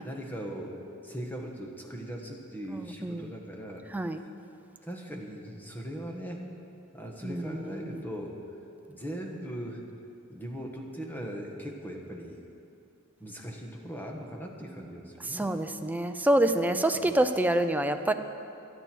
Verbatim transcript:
何かを成果物を作り出すっていう仕事だから、はい。確かにそれはね、あ、それ考えると全部リモートっていうのは結構やっぱり難しいところはあるのかなっていう感じがするね。そうですね。そうですね。組織としてやるにはやっぱり